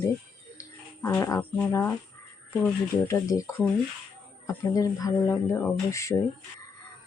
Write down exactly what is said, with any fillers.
আর আপনারা পুরো ভিডিওটা দেখুন, আপনাদের ভালো লাগবে অবশ্যই।